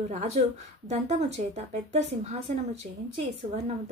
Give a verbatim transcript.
రాజు దంతము చేత పెద్ద సింహాసనము చేయించి సువర్ణముతో